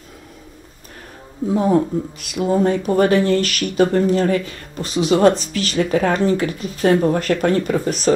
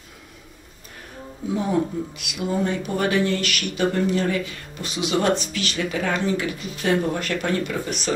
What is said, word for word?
No, slovo nejpovedenější to by měli posuzovat spíš literární kritici nebo vaše paní profesorky.